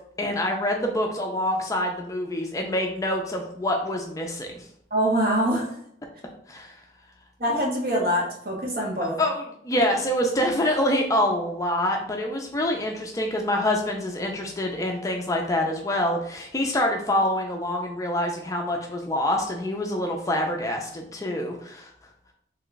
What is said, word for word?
and I read the books alongside the movies and made notes of what was missing. Oh, wow. That had to be a lot to focus on both. Oh, yes, it was definitely a lot, but it was really interesting because my husband's is interested in things like that as well. He started following along and realizing how much was lost, and he was a little flabbergasted too.